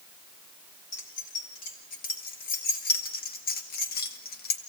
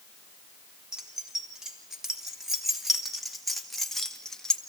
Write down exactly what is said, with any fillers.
(no speech)